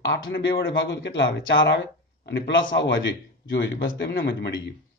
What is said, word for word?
આઠ ને બે વડે ભાગો તો કેટલા આવે? ચાર આવે અને પ્લસ આવવા જોઈએ. જોઈજો બસ તેમને જ મળી ગયું.